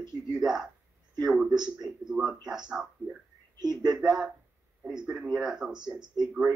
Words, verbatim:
if you do that, fear will dissipate because love casts out fear. He did that, and he's been in the N F L since. A great